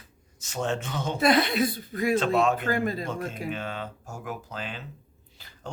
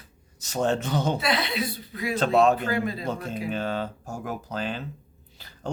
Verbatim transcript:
sled, little that is really toboggan looking, looking. Uh, pogo plane.